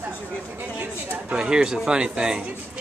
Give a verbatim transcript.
But here's the funny thing.